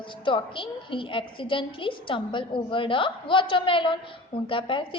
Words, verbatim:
Stalking, he accidentally stumbled over the watermelon. उनका पैर